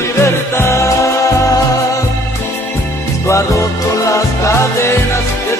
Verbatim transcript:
libertad. Tú has roto las cadenas que